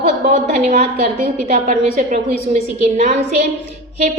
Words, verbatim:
बहुत बहुत धन्यवाद करती हूँ पिता परमेश्वर प्रभु यीशु मसीह के नाम से। हे